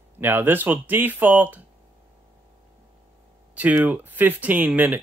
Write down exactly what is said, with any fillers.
Now this will default to fifteen minute